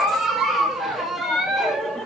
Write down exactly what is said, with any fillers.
(no speech)